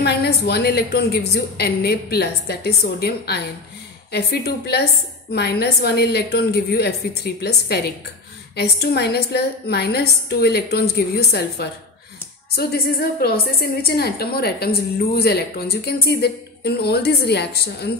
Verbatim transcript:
minus one electron gives you Na plus, that is sodium ion. Fe two plus minus one electron give you Fe three plus, ferric. S two minus plus minus two electrons give you sulfur. So this is a process in which an atom or atoms lose electrons. You can see that in all these reactions